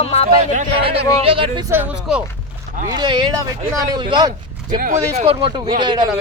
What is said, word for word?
మా అబ్బాయిని వీడియో కనిపిస్తుంది చూసుకో వీడియో ఏడా పెట్టినా నువ్వు చెప్పు తీసుకొని కొట్టు వీడియో ఏడా